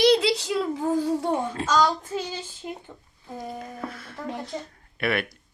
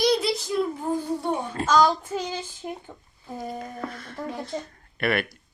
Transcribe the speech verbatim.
İyice şimdi bozuldu. altı ile şey tut. Ee, buradan kaçalım. Evet.